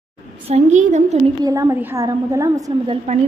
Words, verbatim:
சங்கீதம் தொண்ணூற்றி ஏழாம் அதிகாரம் முதலாம் வசனம் முதல் பன்னிரெண்டாம்